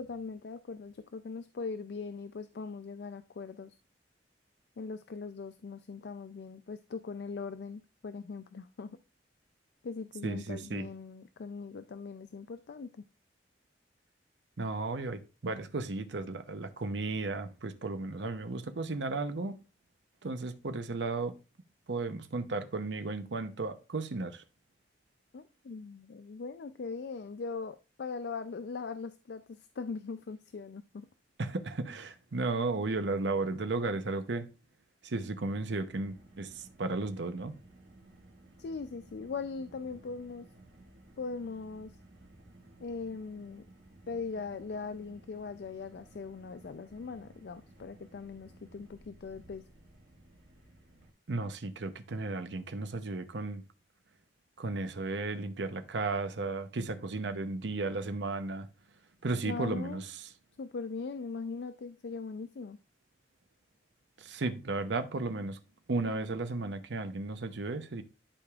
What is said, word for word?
Totalmente de acuerdo, yo creo que nos puede ir bien y pues podemos llegar a acuerdos en los que los dos nos sintamos bien, pues tú con el orden, por ejemplo, que si te Sí, sí, sientas sí. bien conmigo también es importante. No, y hay varias cositas, la, la comida, pues por lo menos a mí me gusta cocinar algo, entonces por ese lado podemos contar conmigo en cuanto a cocinar. Mm, Bueno, qué bien, yo para lavar los, lavar los platos también funciono. No, obvio, las labores del hogar es algo que sí estoy convencido que es para los dos, ¿no? Sí, sí, sí, igual también podemos, podemos em, pedirle a alguien que vaya y haga aseo una vez a la semana, digamos, para que también nos quite un poquito de peso. No, sí, creo que tener a alguien que nos ayude con, con eso de limpiar la casa, quizá cocinar un día a la semana, pero sí, por lo Claro, menos, súper bien, imagínate, sería buenísimo. sí, la verdad, por lo menos una vez a la semana que alguien nos ayude, sí,